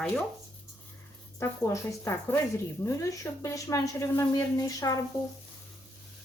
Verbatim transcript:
Також ось так розрівнюю, щоб більш-менш рівномірний шар був.